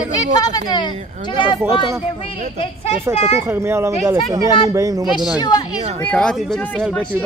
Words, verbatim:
יפה, כתוב לך ירמיהו למד א', למי עמים באים נאום אדוני. וקראתי בית ישראל בית יהודה